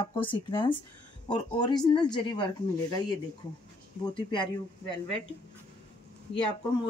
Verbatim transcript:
आपको सीक्वेंस और ओरिजिनल जरी वर्क मिलेगा। ये देखो बहुत ही प्यारी वेलवेट, ये आपको